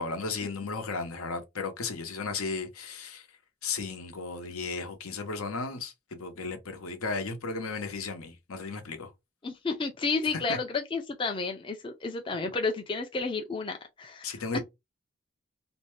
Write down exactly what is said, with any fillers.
hablando así en números grandes, ¿verdad? Pero qué sé yo, si son así cinco diez o quince personas, tipo que le perjudica a ellos, pero que me beneficia a mí. No sé si me explico. Sí, sí, claro, creo que eso también, eso, eso también, pero si tienes que elegir una. Si tengo que